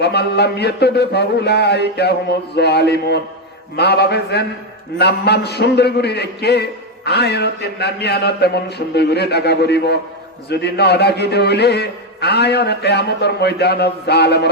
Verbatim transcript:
ওয়ামান লাম ইয়াতুব ফাউলাইকা হুমুজ জালিমুন। মা বাবা যেন নামমান সুন্দর করে রেখে আয়তে নামিয়ানো তেমন সুন্দর করে টাকা পড়িব, যদি ন ডাকিতে হইলে আয়ন কিয়ামতের ময়দানত জালেম